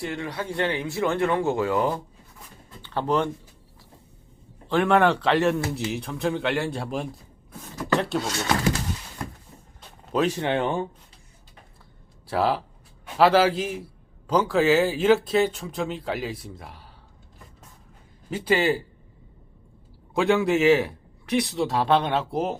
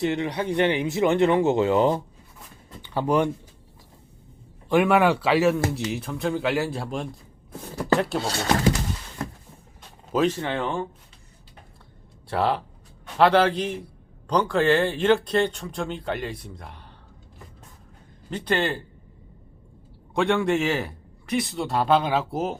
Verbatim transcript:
하기 전에 임시로 얹어 놓은 거고요. 한번 얼마나 깔렸는지, 촘촘히 깔렸는지 한번 체크해보겠습니다. 보이시나요? 자, 바닥이 벙커에 이렇게 촘촘히 깔려 있습니다. 밑에 고정되게 피스도 다 박아놨고